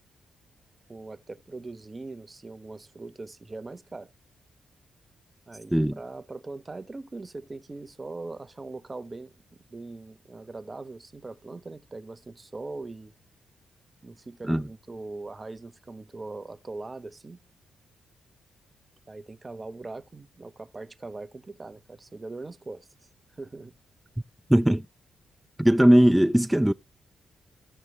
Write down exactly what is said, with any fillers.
ou até produzindo, assim, algumas frutas, assim, já é mais caro. Aí Sei. para para plantar é tranquilo, você tem que só achar um local bem, bem agradável, assim, para planta, né? Que pegue bastante sol e não fica ali Hum, muito, a raiz não fica muito atolada, assim. Aí tem que cavar o buraco, a parte de cavar é complicada, cara, isso aí dá dor nas costas. Porque também, eh, isso que é doido.